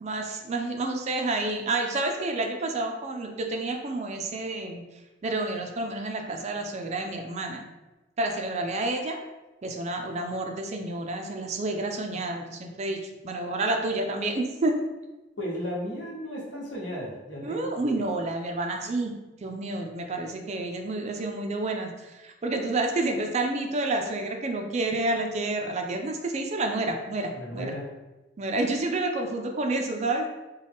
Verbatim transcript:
Más, más, más ustedes ahí. Ay, ¿sabes que el año pasado con, yo tenía como ese de, de reunirnos por lo menos en la casa de la suegra de mi hermana para celebrarle a ella, que es una, un amor de señora, esa es la suegra soñada, yo siempre he dicho. Bueno, ahora la tuya también. Pues la mía no es tan soñada, ya te digo Uy, no, que la de mi hermana sí. Dios mío, me parece que ella es muy, ha sido muy de buenas. Porque tú sabes que siempre está el mito de la suegra que no quiere a la yerna. A la yerna es que se hizo la nuera, nuera, la nuera, nuera. nuera. Y yo siempre me confundo con eso, ¿sabes?